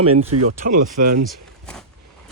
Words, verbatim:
Come in through your tunnel of ferns